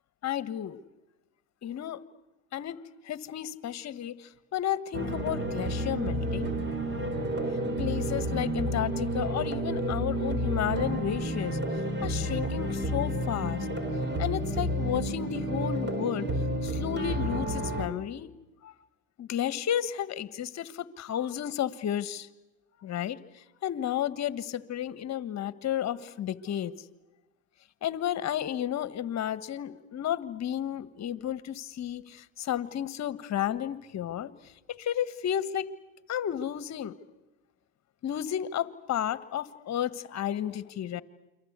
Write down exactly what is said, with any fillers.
I do. You know, and it hits me especially when I think about glacier melting. Places like Antarctica or even our own Himalayan glaciers are shrinking so fast, and it's like watching the whole world slowly lose its memory. Glaciers have existed for thousands of years, right? And now they are disappearing in a matter of decades. And when I, you know, imagine not being able to see something so grand and pure, it really feels like I'm losing, losing a part of Earth's identity, right?